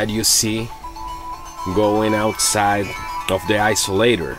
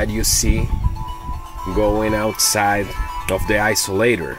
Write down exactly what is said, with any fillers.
you see going outside of the isolator.